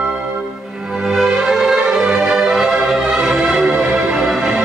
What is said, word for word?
(no speech)